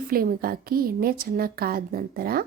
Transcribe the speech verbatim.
ಫ್ಲೇಮಿಗೆ ಹಾಕಿ ಎಣ್ಣೆ ಚೆನ್ನಾಗಿ ಕಾದ ನಂತರ